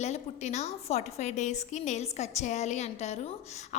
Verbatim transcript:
పిల్లలు పుట్టిన forty five డేస్కి నెయిల్స్ కట్ చేయాలి అంటారు.